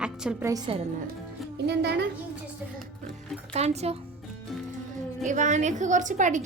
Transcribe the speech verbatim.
Actual price തരുന്നത്. പിന്നെ എന്താണ് കാണിച്ചോ? ഇവാനൊക്കെ കുറച്ച് പഠിക്കും.